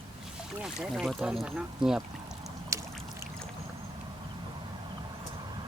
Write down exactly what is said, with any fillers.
เงียบเงียบ